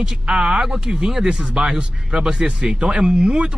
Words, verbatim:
a água que vinha desses bairros para abastecer. Então é muito